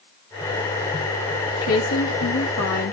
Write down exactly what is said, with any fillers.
Jason, can you find